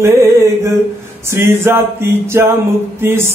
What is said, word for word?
वेग श्री जातीच्या मुक्तीस